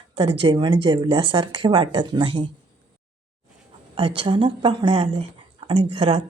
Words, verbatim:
तर जेवण जेवल्यासारखे वाटत नाही. अचानक पाहुणे आले आणि घरात